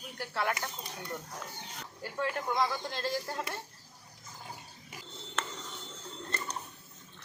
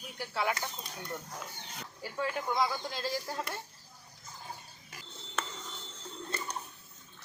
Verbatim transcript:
মিল্কের কালারটা খুব সুন্দর হয়। এরপর এটা ক্রমাগত নেড়ে যেতে হবে।